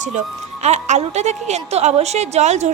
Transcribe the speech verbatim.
ছিল আর আলুটা দেখে কিন্তু অবশ্যই জল